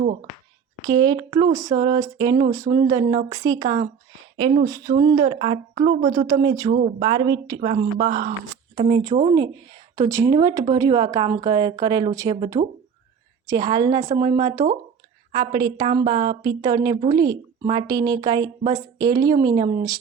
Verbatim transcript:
જુઓ કેટલું સરસ એનું સુંદર નકશીકામ, એનું સુંદર આટલું બધું તમે જુઓ બારવીટી આમ બા તમે જુઓ ને તો ઝીણવટભર્યું આ કામ કરેલું છે બધું, જે હાલના સમયમાં તો આપણે તાંબા પિત્તળને ભૂલી માટીને કાંઈ બસ એલ્યુમિનિયમ